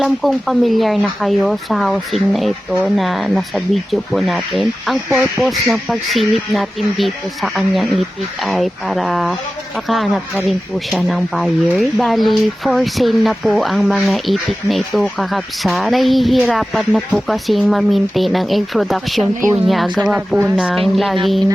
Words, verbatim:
Alam kong pamilyar na kayo sa housing na ito na nasa video po natin. Ang purpose ng pagsilip natin dito sa kanyang itik ay para makahanap na rin po siya ng buyer. Bali, for sale na po ang mga itik na ito, kakabsat. Nahihirapan na po kasing ma-maintain ang egg production po niya. Gawa po ng laging